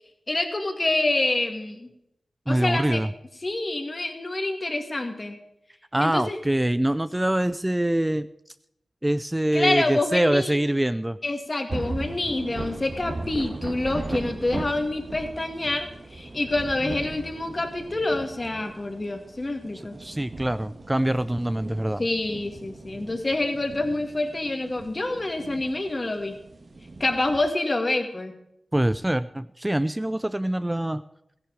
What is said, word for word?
Era como que, o Medio sea, la aburrida. se- sí, no, e- no era interesante. Ah, Entonces, ok. No, no te daba ese, ese claro, vos deseo de venís, seguir viendo. exacto, vos venís de once capítulos que no te dejaban ni pestañear y cuando ves el último capítulo, o sea, por Dios, ¿sí me explico? Sí, claro. Cambia rotundamente, es verdad. Sí, sí, sí. Entonces el golpe es muy fuerte y yo, no, co- yo me desanimé y no lo vi. Capaz vos sí lo veis, pues. Puede ser. Sí, a mí sí me gusta terminar la,